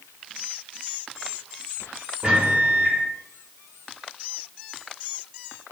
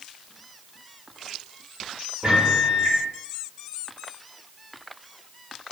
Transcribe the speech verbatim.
(no speech)